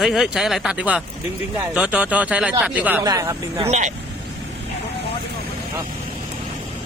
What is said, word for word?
เฮ้ยเฮ้ยใช้อะไรตัดดีกว่าดึงดึงได้จอจอจอใช้อะไรตัดดีกว่าดึงได้ครับดึงได้ดึงได้